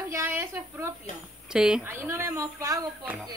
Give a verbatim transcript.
Ya eso es propio. Sí. Ahí no vemos pago porque